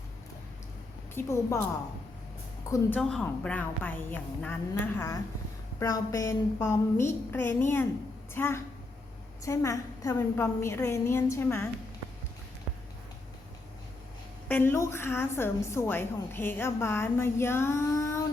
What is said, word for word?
พี่ปูบอกคุณเจ้าของบราวไปอย่างนั้นนะคะบราวเป็นปอมมิเรเนียนใช่ใช่ไหมเธอเป็นปอมมิเรเนียนใช่ไหมเป็นลูกค้าเสริมสวยของเทคอะบาร์มายาว